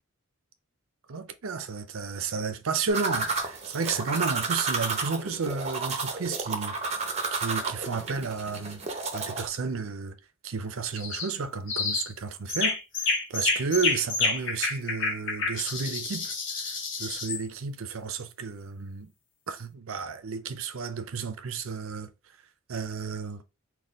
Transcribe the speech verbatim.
OK, ah, ça va être, heu, ça va être passionnant. C'est vrai que c'est pas mal. En plus, il y a de plus en plus, heu, d'entreprises qui qui qui font appel à, mmh, à des personnes, heu, qui vont faire ce genre de choses, tu vois? Comme comme ce que tu es en train de faire. Parce que ça permet aussi de de souder l'équipe, de souder l'équipe, de faire en sorte que, hem, bah, l'équipe soit de plus en plus, heu heu